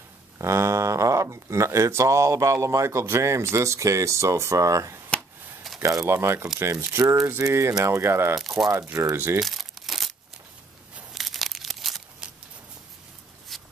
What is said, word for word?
Uh, oh, no, it's all about LaMichael James this case so far. Got a LaMichael James jersey, and now we got a quad jersey.